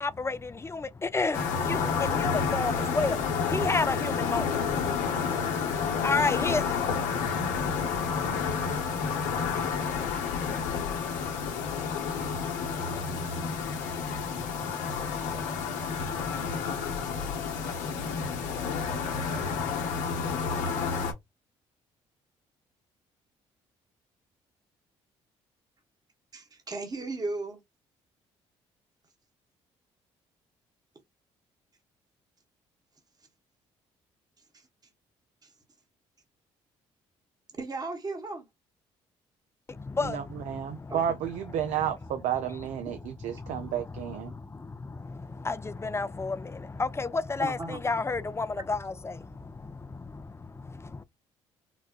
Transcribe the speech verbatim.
operate in human, in human form as well. He had a human moment. All right, here's Can't hear you. Can y'all hear her? But no, ma'am. Barbara, you've been out for about a minute. You just come back in. I just been out for a minute. Okay, what's the last thing y'all heard the woman of God say?